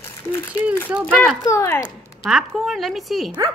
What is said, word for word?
You choose. Oh, Bella. Popcorn. Popcorn? Let me see. Huh?